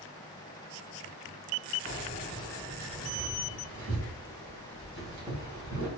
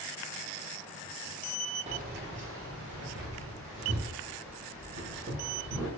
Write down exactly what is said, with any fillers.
(no speech)